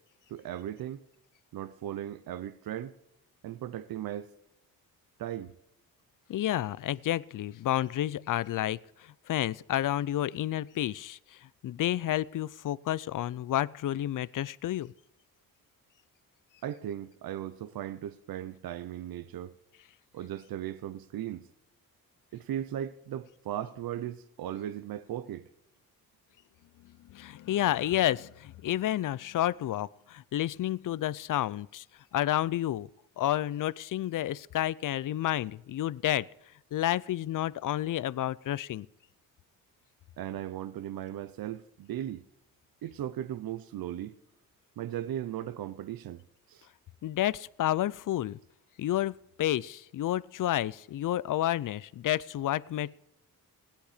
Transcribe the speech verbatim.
to everything, not following every trend, and protecting my s- time. Yeah, exactly. Boundaries are like fence around your inner peace. They help you focus on what truly matters to you. I think I also find to spend time in nature or just away from screens. It feels like the vast world is always in my pocket. Yeah, yes, even a short walk, listening to the sounds around you, or noticing the sky can remind you that life is not only about rushing. And I want to remind myself daily it's okay to move slowly. My journey is not a competition. That's powerful. Your pace, your choice, your awareness, that's what matters.